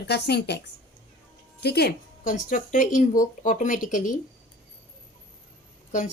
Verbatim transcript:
का सिंटैक्स, ठीक है। Constructor invoked automatically,